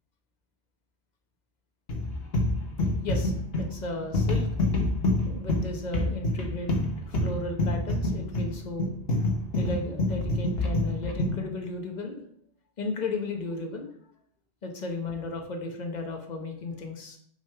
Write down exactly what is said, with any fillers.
Yes, it's a silk with this uh, intricate floral patterns. It feels so deli- delicate and uh, yet incredibly durable. Incredibly durable. It's a reminder of a different era for making things.